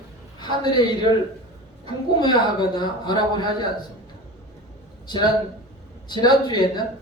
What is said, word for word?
하늘의 일을 궁금해하거나 알아보려 하지 않습니다. 지난, 지난주에는